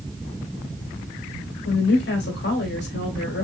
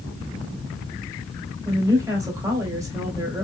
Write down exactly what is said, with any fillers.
When the Newcastle Colliers held their